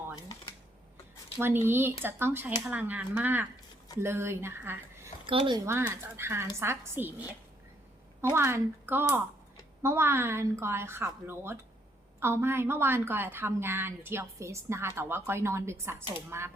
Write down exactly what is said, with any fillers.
วันนี้จะต้องใช้พลังงานมากเลยนะคะก็เลยว่าจะทานสักสี่เม็ดเมื่อวานก็เมื่อวานกอยขับรถเอาไม่เมื่อวานกอยทำงานอยู่ที่ออฟฟิศนะคะแต่ว่ากอยนอนดึกสะสมมา